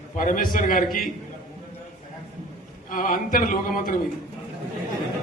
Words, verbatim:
పరమేశ్వర్ గారికి అంతటి లోకమంత్రం ఇది.